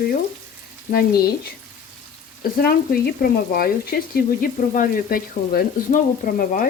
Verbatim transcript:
на ніч. Зранку її промиваю, в чистій воді проварюю п'ять хвилин, знову промиваю.